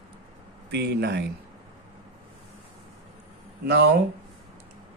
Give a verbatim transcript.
P nine. Now